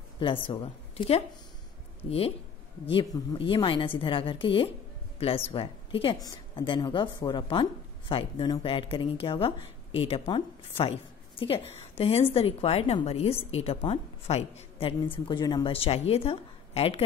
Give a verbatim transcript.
Plus होगा, ठीक है। ये ये ये माइनस इधर आकर के ये प्लस हुआ है, ठीक है। देन होगा फोर अपॉन फाइव, दोनों को ऐड करेंगे क्या होगा एट अपॉन फाइव, ठीक है। तो hence the required number is eight upon five. That means हमको जो नंबर चाहिए था ऐड